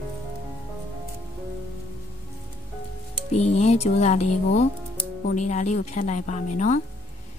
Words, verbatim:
ပြီးရင်ကြိုးစားလေးကိုပုံနေတာလေးကိုဖြတ်လိုက်ပါမယ်နော်